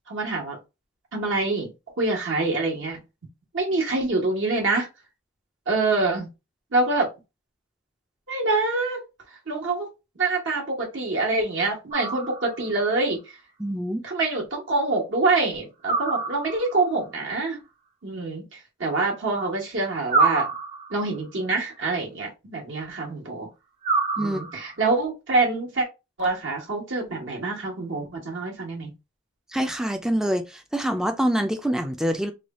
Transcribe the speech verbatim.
เขามาถามว่าทำอะไรคุยกับใครอะไรเงี้ยไม่มีใครอยู่ตรงนี้เลยนะเออเราก็แบบไม่นะลุงเขาก็หน้าตาปกติอะไรอย่างเงี้ยเหมือนคนปกติเลยอืมทำไมหนูต้องโกหกด้วยแล้วก็บอกเราไม่ได้โกหกนะอืมแต่ว่าพ่อเขาก็เชื่อค่ะว่าเราเห็นจริงๆนะอะไรอย่างเงี้ยแบบเนี้ยค่ะคุณโบอืมอืมแล้วแฟนแฟนตัวค่ะเขาเจอแบบไหนบ้างคะคุณโบพอจะเล่าให้ฟังได้ไหมคล้ายๆกันเลยแต่ถามว่าตอนนั้นที่คุณแอมเจอที่